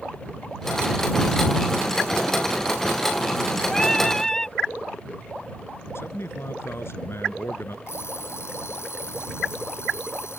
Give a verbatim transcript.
seventy-five thousand men organized.